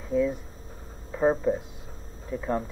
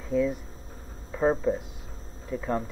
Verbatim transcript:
his purpose to come